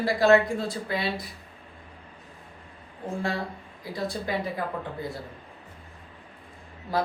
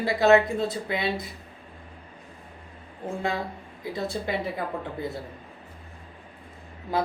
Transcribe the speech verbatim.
এটা কালার কিন্তু হচ্ছে প্যান্ট ওড়না, এটা হচ্ছে প্যান্টের কাপড়টা পেয়ে যাবেন।